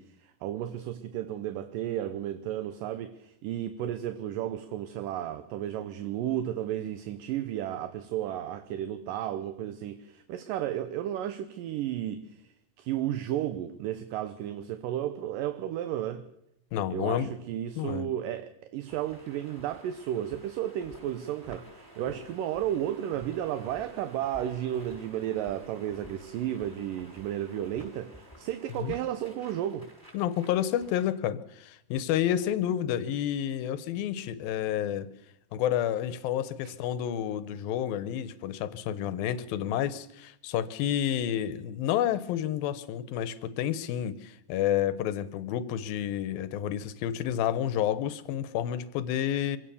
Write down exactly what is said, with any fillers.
algumas pessoas que tentam debater, argumentando, sabe? E, por exemplo, jogos como, sei lá, talvez jogos de luta, talvez incentive a, a pessoa a querer lutar, alguma coisa assim. Mas, cara, eu, eu não acho que, que o jogo, nesse caso, que nem você falou, é o, é o problema, né? Não, eu não acho é, que isso é. é, isso é algo que vem da pessoa. Se a pessoa tem disposição, cara, eu acho que uma hora ou outra na vida ela vai acabar agindo de maneira talvez agressiva, de, de maneira violenta, sem ter qualquer relação com o jogo. Não, com toda certeza, cara. Isso aí é sem dúvida. E é o seguinte, é... agora a gente falou essa questão do, do jogo ali, tipo, deixar a pessoa violenta e tudo mais, só que não é fugindo do assunto, mas tipo, tem sim, é, por exemplo, grupos de é, terroristas que utilizavam jogos como forma de poder